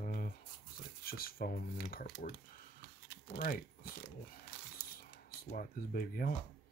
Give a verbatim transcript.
Uh, so it's just foam and then cardboard. Right, so let's slide this baby out.